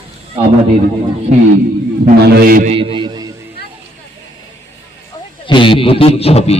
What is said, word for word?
আমাদের সেই হিমালয়ের যে প্রতিচ্ছবি